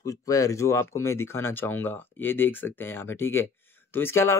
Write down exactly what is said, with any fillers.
कुछ पैर जो आपको मैं दिखाना चाहूँगा, ये देख सकते हैं यहाँ पे, ठीक है। तो इसके अलावा